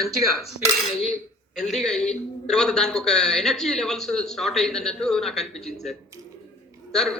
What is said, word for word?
మంచిగా స్పేసింగ్ అయ్యి హెల్దీగా అయ్యి తర్వాత దానికి ఒక ఎనర్జీ లెవెల్స్ స్టార్ట్ అయ్యింది అన్నట్టు నాకు అనిపించింది సార్. సార్